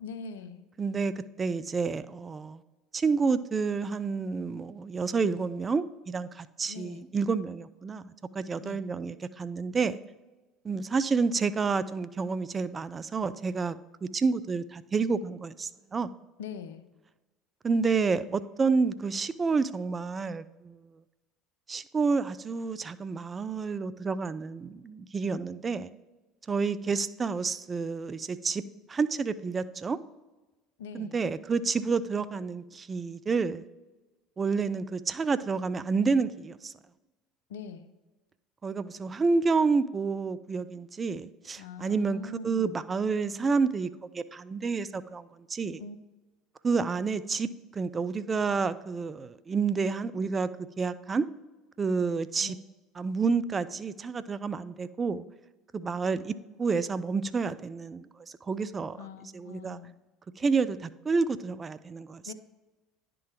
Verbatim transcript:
네. 근데 그때 이제 어 친구들 한 뭐 여섯일곱 명이랑 같이 네. 일곱 명이었구나. 저까지 여덟 네. 명이 이렇게 갔는데 음 사실은 제가 좀 경험이 제일 많아서 제가 그 친구들 다 데리고 간 거였어요. 네. 근데 어떤 그 시골 정말 그 시골 아주 작은 마을로 들어가는 길이었는데 저희 게스트하우스 이제 집 한 채를 빌렸죠. 네. 근데 그 집으로 들어가는 길을 원래는 그 차가 들어가면 안 되는 길이었어요. 네. 거기가 무슨 환경보호 구역인지 아니면 아. 그 마을 사람들이 거기에 반대해서 그런 건지 음. 그 안에 집 그러니까 우리가 그 임대한 우리가 그 계약한 그 집 네. 앞 문까지 차가 들어가면 안 되고 그 마을 입구에서 멈춰야 되는 거였어요. 거기서 이제 우리가 아. 그 캐리어를 다 끌고 들어가야 되는 거였어요. 네.